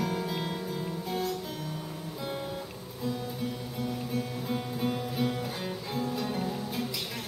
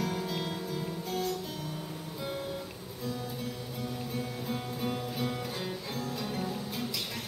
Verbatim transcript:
(no speech)